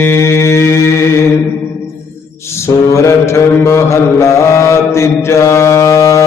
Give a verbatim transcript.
ਸੋਰਠ ਮਹੱਲਾ ਤੀਜਾ।